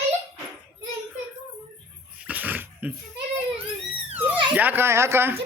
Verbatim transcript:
ಯಾಕ ಯಾಕ